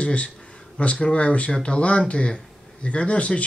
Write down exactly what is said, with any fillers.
раскрываю у себя таланты. И когда встречаю